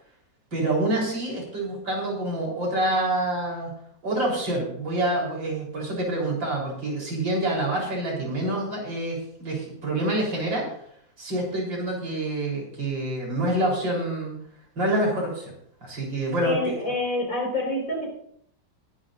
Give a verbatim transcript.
pero aún así estoy buscando como otra, otra opción. Voy a, eh, por eso te preguntaba, porque si bien ya la barfa es la que menos eh, de, problemas le genera, sí estoy viendo que, que no es la opción, no es la mejor opción. Así que, bueno. El, el, al perrito que